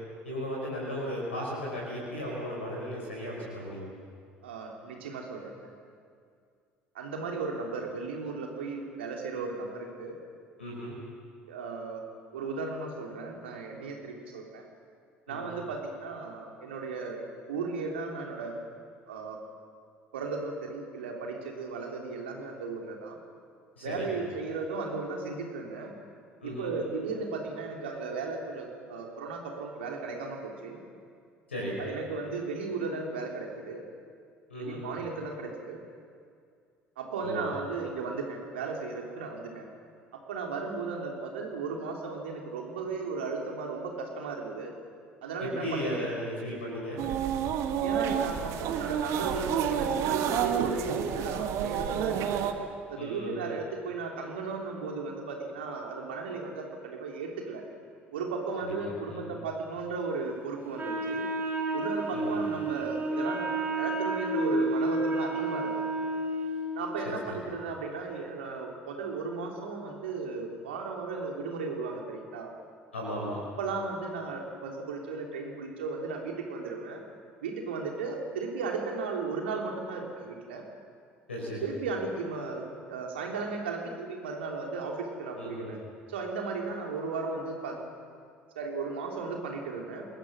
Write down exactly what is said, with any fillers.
இவங்க வந்து நல்ல ஒரு பாசத்தை காட்டி எப்படி அவங்களோட மனநிலை சரியா வச்சுக்க முடியும்? ஆ நிச்சயமா சொல்றேங்க. அந்த மாரி ஒரு நபர் வெளியூர்ல போய் வேலை செய்ற ஒரு நபருக்கு, ம்ஹ்ம். ஆ ஒரு உதாரணமா சொல்றேன். நான் என்னையே திருப்பி சொல்றேன். நான் ம். வந்து பார்த்தீங்கன்னா, என்னுடைய ஊர்லயே தான் நான் என்னோட ஆ பொறந்ததும் சரி, இல்ல படிச்சது, வளர்ந்தது எல்லாமே அந்த ஊர்ல தான். சரி. வேலை செய்றதும் அந்த ஊர்ல தான் செஞ்சுட்டு இருந்தேன். இப்ப ம்ஹ்ம். திடீர்னு பார்த்தீங்கன்னா, எனக்கு அங்க வேலை கொஞ்சம் அ கொரோனாக்கு அப்புறம் வேலை கிடைக்காம போச்சு. சரி. அ எனக்கு வந்து வெளியூர்ல தான் எனக்கு வேலை கிடைச்சது. வெளி ம்ஹ்ம். மாநிலத்தில தான் கிடைச்சது. அப்ப வந்து ஓ! நான் வந்து இங்க வந்துட்டேன். வேலை செய்றதுக்கு நான் வந்துட்டேன். அப்ப நான் வரும்போது அந்த முதல் ஒரு மாசம் வந்து எனக்கு ரொம்பவே ஒரு அழுத்தமா, ரொம்ப கஷ்டமா இருந்தது. அதனால என்ன எப்படி பண்ணேன் அத நீங்க ஃபீல் பண்ணீங்க? ஏன்னா நான் வந்து நான் நண்பர்களோட சேர்ந்து வெளிய போய் இதெல்லாம் செய்யறதா இருந்தேன். இப்ப திடீர்னு வேற ம். இடத்துக்கு போய் நான் தங்கணும்ன்னும்போது வந்து பார்த்தீங்கன்னா, அந்த மனநிலை வந்து அப்ப கண்டிப்பா ஏத்துக்கல. ஒரு பக்கம் வந்து கண்டிப்பா. குடும்பத்த பார்த்துக்கணுன்ற ஒரு பொறுப்பு வந்துருச்சு. இன்னொரு பக்கம் ம். நம்ப இதெல்லாம் இழக்கிறோமேன்ற ஒரு மன வருத்தமும் அதிகமா இருந்தது. நான் அப்ப என்ன சரி, சரி. பண்ணிட்டு இருந்தேன் அப்டின்னா, எ நான் முதல் ஒரு மாசம் வந்து வாரம், வாரம் இந்த விடுமுறை விடுவாங்க தெரியுங்களா? அ ஆமாமா. அப்பலாம் வந்து நான் பஸ் புடிச்சோ, இல்ல ட்ரெயின் புடிச்சோ வந்து நான் வீட்டுக்கு வந்துருவேன். வீட்டுக்கு வந்துட்டு திருப்பி அடுத்த நாள் ஒரு நாள் மட்டும் தான் இருப்பேன் வீட்ல. சரி, சரி. திருப்பி அன்னைக்கு ம அ சாயங்காலமே கிளம்பி திருப்பி மறுநாள் வந்து ஆஃபீஸ்க்கு நான் ம், போயிடுவேன். ம். ஸோ இந்த மாரி தான் நான் ஒரு வாரம் வந்து ப சாரி ஒரு மாசம் வந்து பண்ணிட்டு இருந்தேன்.